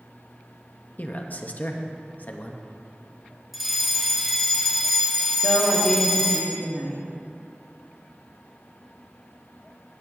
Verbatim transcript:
"You're up, sister," said one. So I gave him good night.